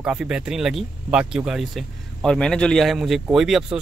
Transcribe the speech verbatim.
काफ़ी बेहतरीन लगी बाकियों गाड़ी से, और मैंने जो लिया है मुझे कोई भी अफसोस